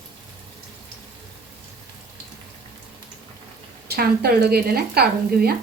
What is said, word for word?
छान तळलं गेलेलं आहे, काढून घेऊया.